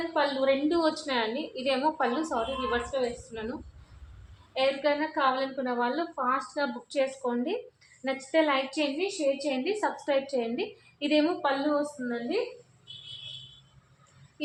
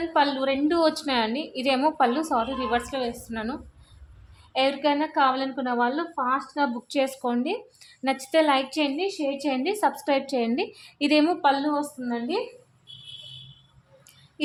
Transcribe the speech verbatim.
పళ్ళు రెండు వచ్చినాయండి. ఇదేమో పళ్ళు, సారీ రివర్స్లో వేస్తున్నాను. ఎవరికైనా కావాలనుకున్న వాళ్ళు ఫాస్ట్గా బుక్ చేసుకోండి. నచ్చితే లైక్ చేయండి, షేర్ చేయండి, సబ్స్క్రైబ్ చేయండి. ఇదేమో పళ్ళు వస్తుందండి.